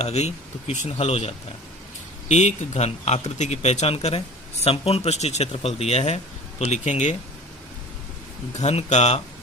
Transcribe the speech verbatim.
आ गई तो क्वेश्चन हल हो जाता है। एक घन आकृति की पहचान करें। संपूर्ण पृष्ठीय क्षेत्रफल दिया है तो लिखेंगे घन का